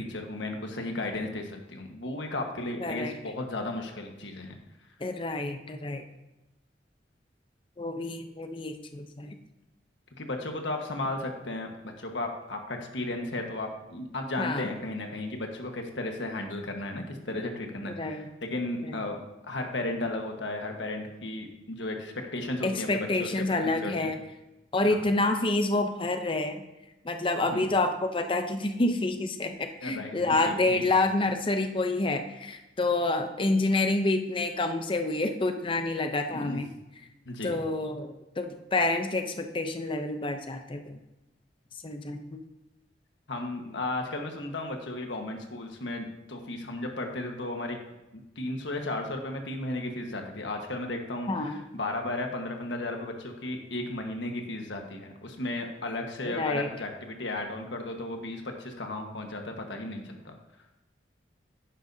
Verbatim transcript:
Teacher हूँ, मैं इनको सही गाइडेंस दे सकती हूँ, वो एक आपके लिए फेस करेक्ट। बहुत ज्यादा मुश्किल चीजें हैं। Right right. वो भी वो भी एक चीज है। क्योंकि बच्चों को तो आप संभाल सकते हैं, बच्चों को आप, आपका एक्सपीरियंस है तो आप आप जानते हैं हाँ। कहीं ना कहीं कि बच्चों को किस तरह से हैंडल करना है ना, किस तरह से ट्रीट करना है। राइट लेकिन राइट। अ, हर पेरेंट अलग होता है, हर पेरेंट की जो एक्सपेक्टेशंस होती हैं अपने बच्चों से, एक्सपेक्टेशंस अपने अलग फ्यूचर है। से। और हाँ। इतना फीस वो भर रहे हैं। मतलब अभी तो हम्म। आपको पता कितनी फीस है। राइट, जी लाख जी। डेढ़ लाख नर्सरी कोई है। तो इंजीनियरिंग भी इतने कम से हुई है, तो उतना नहीं लगा था हमें। हम्म, जी। तो तो पेरेंट्स के एक्सपेक्टेशन लेवल बढ़ जाते थे। समझा। हम आजकल मैं सुनता हूँ बच्चों की गवर्नमेंट स्कूल्स में तो फीस, हम जब पढ़ते थे तो हमारी तीन सौ या चार सौ रुपये में तीन महीने की फीस जाती थी। आजकल मैं देखता हूँ हाँ। बारह बारह पंद्रह पंद्रह हज़ार रुपये बच्चों की एक महीने की फीस जाती है। उसमें अलग से अगर आप कुछ राइट। एक्टिविटी ऐड ऑन कर दो तो वो बीस पच्चीस कहाँ पहुँच जाता है पता ही नहीं चलता।